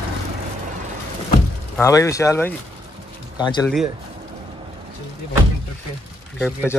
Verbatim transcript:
हाँ भाई विशाल भाई, कहाँ चल दिए? ट्रिप पे